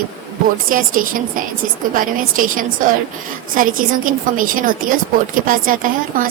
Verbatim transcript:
boards या stations हैं जिसके बारे में स्टेशंस और सारी चीज़ों की इन्फॉर्मेशन होती है, उस बोर्ड के पास जाता है और वहाँ